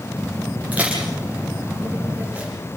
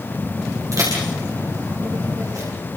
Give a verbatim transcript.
(no speech)